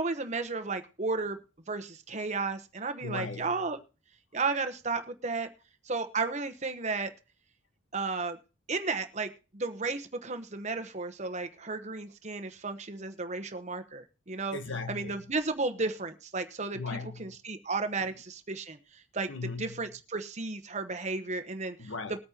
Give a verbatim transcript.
always a measure of like order versus chaos, and I'd be like, Right. y'all, y'all got to stop with that. So I really think that uh in that, like, the race becomes the metaphor. So like her green skin, it functions as the racial marker, you know. I mean, the Exactly. visible difference, like, so that Right. people can see automatic suspicion, like the hmm difference precedes her behavior, and then Right. the